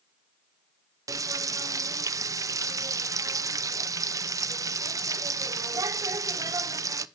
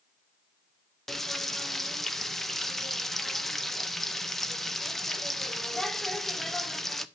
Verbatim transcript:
(no speech)